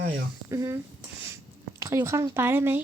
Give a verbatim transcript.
ใช่เหรออือฮึเขาอยู่ข้างป๊าได้ไหม